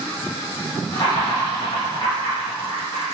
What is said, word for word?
(no speech)